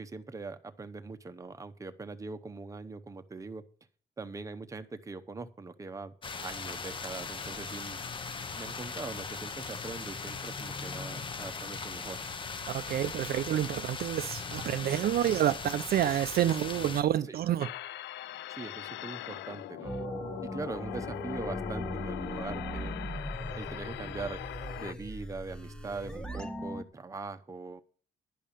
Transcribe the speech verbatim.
y siempre a- aprendes mucho, ¿no? Aunque apenas llevo como un año, como te digo, también hay mucha gente que yo conozco, ¿no? Que lleva años, décadas, entonces sí me han contado, ¿no? Que siempre se aprende y siempre como que va adaptándose mejor. Ok, perfecto. Lo importante es aprender, ¿no? Y adaptarse a este nuevo, nuevo Sí, entorno. sí, eso es súper importante, ¿no? Y claro, es un desafío bastante, ¿no? El mudarte, el tener que cambiar de vida, de amistades un poco, de trabajo,